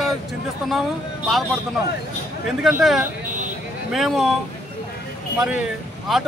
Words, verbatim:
చింతిస్తున్నాము, బాధపడుతున్నాము. ఎందుకంటే మేము మరి ఆటో